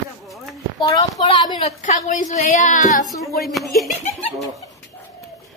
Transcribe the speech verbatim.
परंपरा आमी रक्षा करिसु एया चुर करि मिली